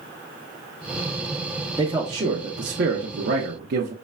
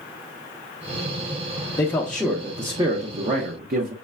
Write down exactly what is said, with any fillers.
They felt sure that the spirit of the writer would give